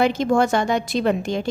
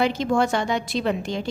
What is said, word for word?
घर की बहुत ज़्यादा अच्छी बनती है।